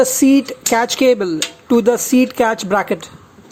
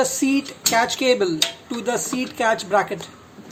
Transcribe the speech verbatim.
seat catch cable to the seat catch bracket.